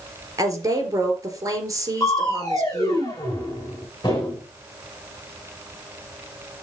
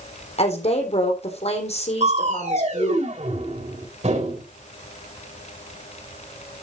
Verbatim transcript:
As day broke, the flames seized upon this beautiful...